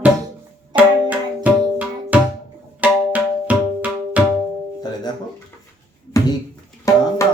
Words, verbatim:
তাহলে দেখো